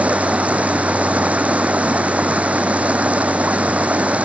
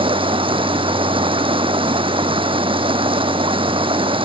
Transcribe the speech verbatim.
(no speech)